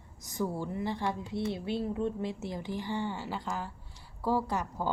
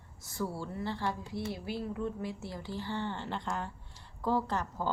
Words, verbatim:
ศูนย์นะคะพี่ๆวิ่งรูดเม็ดเดียวที่ห้านะคะก็กลับขอ